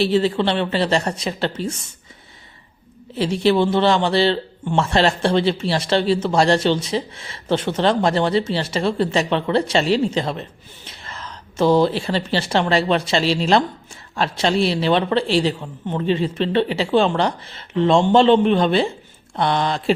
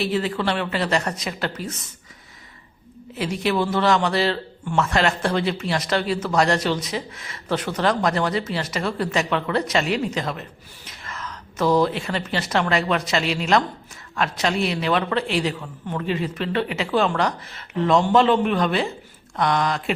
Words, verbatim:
এই যে দেখুন আমি আপনাকে দেখাচ্ছি একটা পিস। এদিকে বন্ধুরা আমাদের মাথায় রাখতে হবে যে পেঁয়াজটাও কিন্তু ভাজা চলছে, তো সুতরাং মাঝে মাঝে পেঁয়াজটাকেও কিন্তু একবার করে চালিয়ে নিতে হবে। তো এখানে পেঁয়াজটা আমরা একবার চালিয়ে নিলাম, আর চালিয়ে নেওয়ার পরে এই দেখুন মুরগির হৃৎপিণ্ড, এটাকেও আমরা লম্বা লম্বিভাবে